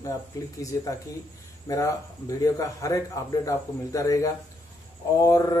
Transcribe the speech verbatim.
आप क्लिक कीजिए ताकि मेरा वीडियो का हर एक अपडेट आपको मिलता रहेगा। और